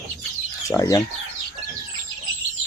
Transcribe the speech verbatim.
Sayang.